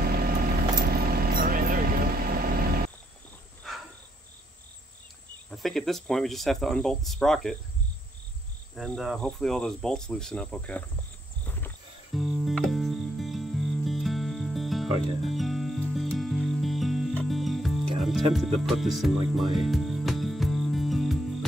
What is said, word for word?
Alright, there we go. I think at this point we just have to unbolt the sprocket and uh, hopefully all those bolts loosen up okay. Oh yeah. God, I'm tempted to put this in like my